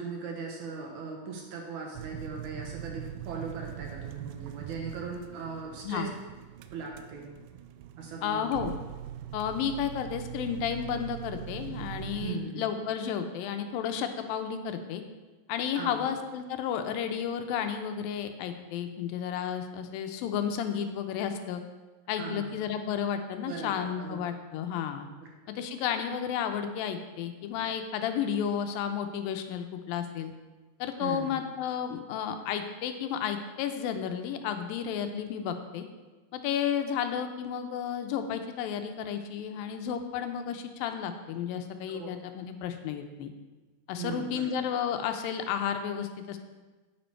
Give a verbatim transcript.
तुम्ही कधी असं पुस्तक वाचताय किंवा काही असं कधी फॉलो करताय का तुम्ही किंवा जेणेकरून स्ट्रेस लागते असं? हो, मी काय करते, स्क्रीन टाईम बंद करते आणि लवकर जेवते आणि थोडं शतपावली करते आणि हवं हां. असेल तर रो रेडिओवर गाणी वगैरे ऐकते. म्हणजे जरा असे सुगम संगीत वगैरे असतं, ऐकलं की हां. जरा बरं वाटतं ना, बरं शांत वाटतं. वाटतं. हां, मग तशी गाणी वगैरे आवडती ऐकते किंवा एखादा व्हिडिओ असा मोटिव्हेशनल कुठला असेल, तर तो हं. मात्र अ, ऐकते किंवा ऐकतेच जनरली, अगदी रेअरली मी बघते. मग ते झालं की मग अ, झोपायची तयारी करायची आणि झोप पण मग अशी छान लागते. म्हणजे असं काही हो. त्याच्यामध्ये प्रश्न येत नाही. असं रुटीन बरोबर. जर अ, असेल, आहार व्यवस्थित असेल